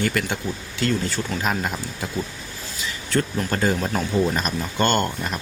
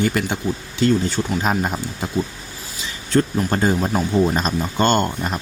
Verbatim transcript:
นี่เป็นตะกุดที่อยู่ในชุดของท่านนะครับตะกุดชุดหลวงพ่อเดิมวัดหนองโพนะครับเนาะก็นะครับ